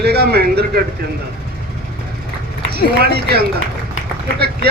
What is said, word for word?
महेंद्रगढ़ के अंदर, शिवानी के अंदर,